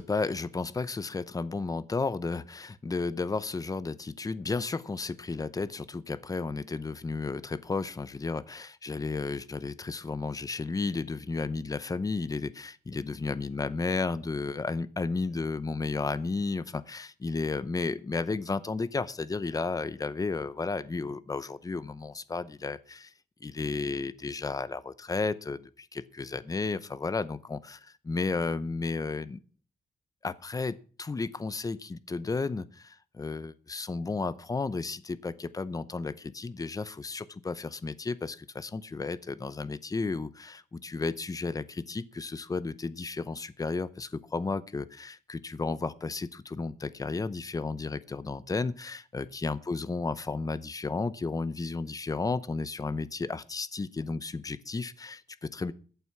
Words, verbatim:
Pas je pense pas que ce serait être un bon mentor de de d'avoir ce genre d'attitude. Bien sûr qu'on s'est pris la tête, surtout qu'après on était devenus, heu, très proches. Enfin, je veux dire, j'allais, heu, j'allais très souvent manger chez lui. Il est devenu ami de la famille. Il est il est devenu ami de ma mère, de ami ami de mon meilleur ami. Enfin, il est, heu mais mais avec vingt ans d'écart. C'est-à-dire il a il avait, heu, voilà, lui, au bah, aujourd'hui, au moment où on se parle, il a il est déjà à la retraite, heu, depuis quelques années. Enfin voilà, donc on mais heu mais heu après, tous les conseils qu'il te donne, heu, sont bons à prendre et si tu es pas capable d'entendre la critique, déjà, faut surtout pas faire ce métier parce que de toute façon, tu vas être dans un métier où où tu vas être sujet à la critique, que ce soit de tes différents supérieurs. Parce que crois-moi que que tu vas en voir passer tout au long de ta carrière, différents directeurs d'antenne, heu, qui imposeront un format différent, qui auront une vision différente. On est sur un métier artistique et donc subjectif. Tu peux très b